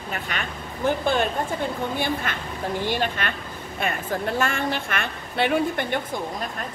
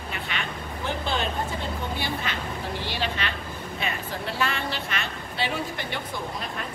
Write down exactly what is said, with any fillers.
นะคะมือเปิดก็จะเป็นโครเมียมค่ะตัวนี้นะคะส่วนด้านล่างนะคะในรุ่นที่เป็นยกสูงนะคะ